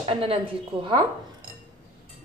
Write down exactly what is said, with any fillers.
اننا ندلكوها.